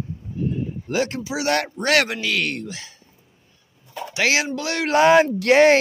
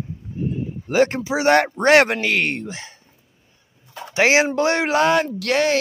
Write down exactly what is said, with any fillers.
Looking for that revenue. Thin blue line gang.